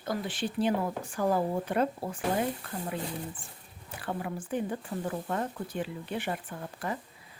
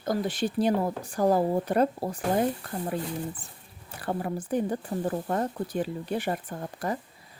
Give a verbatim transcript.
ұнды шетінен сала отырып, осылай қамыр егеміз. Қамырымызды енді тындыруға, көтерілуге жарты сағатқа